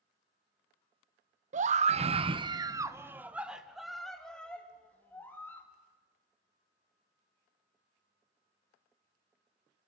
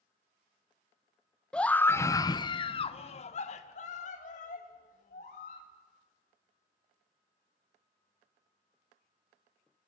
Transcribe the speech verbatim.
(no speech)